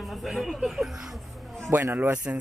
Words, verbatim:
Bueno, lo esencial.